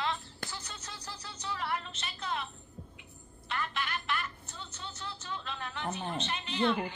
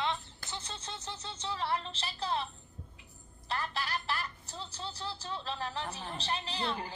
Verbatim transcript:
好，出出出出出出，然后弄三个，八八八，出出出出，然后弄自己弄三个。